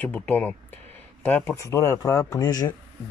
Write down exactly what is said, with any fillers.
бутона. Тая процедура я правя, понеже